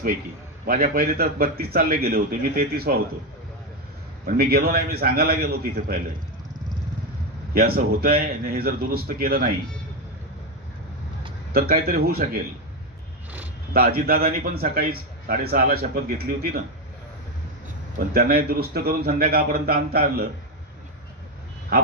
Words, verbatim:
पैकी माझ्या पहिले तर बत्तीस चालले गेले होते, मी तेहतीसवा होतो, पण मी गेलो नाही. मी सांगायला गेलो तिथे पहिले हे असं होत आहे आणि हे जर दुरुस्त केलं नाही तर काहीतरी होऊ शकेल. तर अजितदादांनी पण सकाळी साडेसहाला शपथ घेतली होती ना, पण त्यांना हे दुरुस्त करून संध्याकाळपर्यंत आणता आलं.